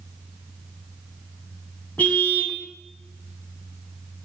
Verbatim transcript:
(no speech)